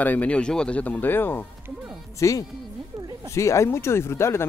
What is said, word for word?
Bienvenido al show a Tachata Montevideo. ¿Cómo no? ¿Sí? Sí, no hay problema. Sí, hay mucho disfrutable también.